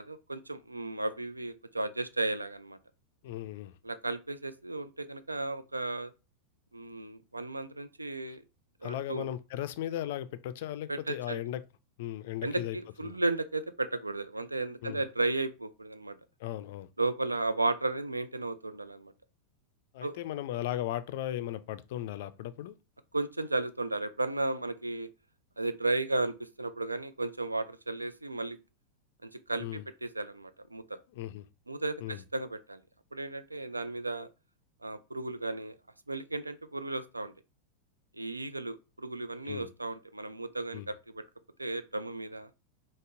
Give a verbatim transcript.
కొంచెం హ్మ్. అవి ఇవి కొంచెం అడ్జస్ట్ అయ్యేలాగనమాట. హ్మ్. ఇలా కలిపేసేసి ఉంటే గనక ఒక హ్మ్. ఒక మంత్ నుంచి అలాగా టూ మనం టెర్రస్ మీద అలాగ పెట్టొచ్చా? లేకపోతే ఆ పెట్టొచ్చండి. ఎండక్ హ్మ్. ఎండకి ఎండకి ఇదయిపోతుందా? ఫుల్ ఎండకైతే పెట్టకూడదు. అంతే ఎందుకంటే హ్మ్. అది డ్రై అయిపోకూడదనమాట. అవును. అవును. లోపల ఆ వాటర్ అనేది మెయింటైన్ అవుతూ ఉండాలనమాట. సో, అయితే మనం అలాగ వాటర్ ఏమన్నా పడుతూ ఉండాలా అప్పుడప్పుడు? కొంచెం చల్లుతుండాలి. ఎప్పుడన్నా మనకి అది డ్రైగా అనిపిస్తున్నప్పుడు గాని కొంచెం వాటర్ చల్లేసి మళ్ళీ మంచిగా కలిపి హ్మ్. పెట్టేసేయాలనమాట మూత. హుహు. మూత అయితే హ్మ్. ఖచ్చితంగా పెట్టాలి. అప్పుడేంటంటే దాని మీద ఆహ్, పురుగులు గాని, ఆ స్మెల్‌కేంటంటే పురుగులొస్తా ఉంటాయి. ఈ ఈగలు, పురుగులు ఇవన్నీ హ్మ్. వస్తా ఉంటాయి. మనం మూత గాని హ్మ్. కరెక్ట్‌గా పెట్టకపోతే డ్రమ్ము మీద